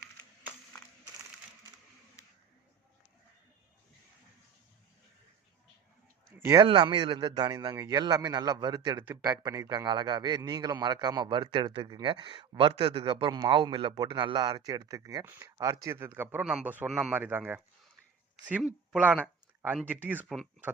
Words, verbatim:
எல்லாமே இதில் இருந்த தானியம் தாங்க. எல்லாமே நல்லா வறுத்து எடுத்து பேக் பண்ணியிருக்காங்க அழகாகவே. நீங்களும் மறக்காமல் வறுத்து எடுத்துக்குங்க. வறுத்ததுக்கப்புறம் மாவு மில்லில் போட்டு நல்லா அரைச்சி எடுத்துக்குங்க. அரைச்சி எடுத்ததுக்கப்புறம் நம்ம சொன்ன மாதிரி தாங்க சிம்பிளான அஞ்சு டீஸ்பூன்